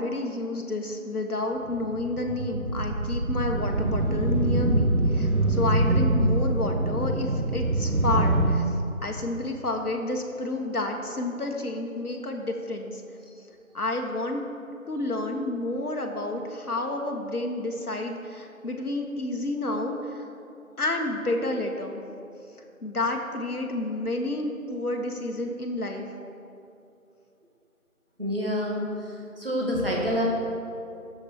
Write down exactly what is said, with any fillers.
already use this without knowing the name. I keep my water bottle near me, so I drink more water if it's far. I simply forget this proof that simple change make a difference. I want to learn more about how our brain decide between easy now and better later that create many poor decisions in life. Yeah. So the psycholo-